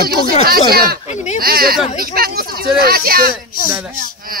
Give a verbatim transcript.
公开，你们又不是这里，这里，来来。